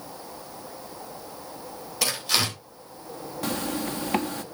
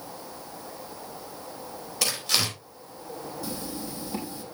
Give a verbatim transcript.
(no speech)